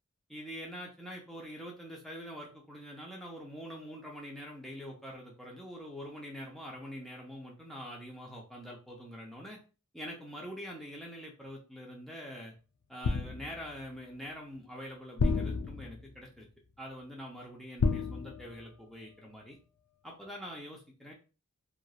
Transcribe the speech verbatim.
இது என்ன ஆச்சுன்னா, இப்போ ஒரு இருபத்தி ஐந்து சதவீதம் வொர்க் முடிஞ்சதுனால, நான் ஒரு மூன்று, மூன்று அரை மணி நேரம் டெய்லி உட்கார்றது குறைஞ்சு, ஒரு 1 மணி நேரமோ, அரை மணி நேரமோ மட்டும் நான் அதிகமாக உட்கார்ந்தால் போதுங்கிறனோனே, எனக்கு மறுபடியும் அந்த இளநிலை பருவத்தில இருந்த அ நேர நேரம் அவைலபிள் அப்படிங்கிறது திரும்ப எனக்கு கிடைச்சிருச்சு. அத வந்து நான் மறுபடியும் என்னுடைய சொந்த தேவைகளுக்கு உபயோகிக்கிற மாரி. அப்ப தான் நான் யோசிக்கிறேன்.